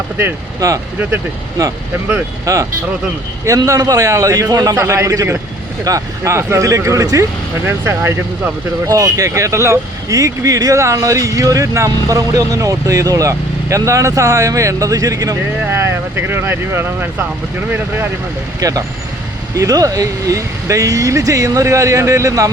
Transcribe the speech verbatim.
എന്താണ് പറയാനുള്ളത് ഈ ഫോൺ നമ്പറിനെ കുറിച്ച്? ഇതിലേക്ക് വിളിച്ച് ഓക്കെ കേട്ടല്ലോ. ഈ വീഡിയോ കാണുന്നവർ ഈ ഒരു നമ്പറും കൂടി ഒന്ന് നോട്ട് ചെയ്തോളുക. എന്താണ് സഹായം വേണ്ടത് ശരിക്കും? കേട്ടോ, ഇത് ഡെയിലി ചെയ്യുന്ന ഒരു കാര്യം.